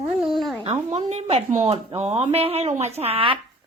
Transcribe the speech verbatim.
หนูหน่อยเอ้ามันนี่แบตหมดอ๋อแม่ให้ลงมาชาร์จ